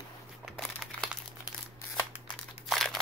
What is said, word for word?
(no speech)